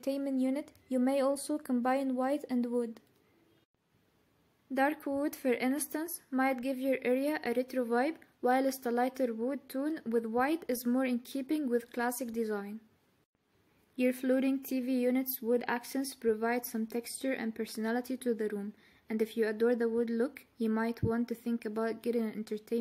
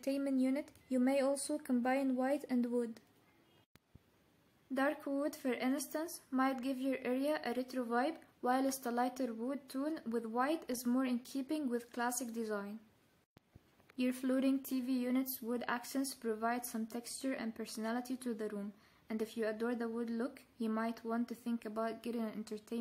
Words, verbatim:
entertainment unit, you may also combine white and wood. Dark wood, for instance, might give your area a retro vibe, whilst a lighter wood tone with white is more in keeping with classic design. Your floating T V unit's wood accents provide some texture and personality to the room, and if you adore the wood look, you might want to think about getting an entertainment